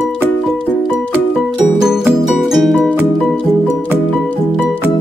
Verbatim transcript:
(no speech)